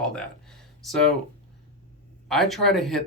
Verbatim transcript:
all that. So I try to hit